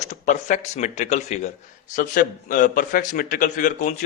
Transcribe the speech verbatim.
Perfect symmetrical figure. सबसे perfect symmetrical figure कौन सी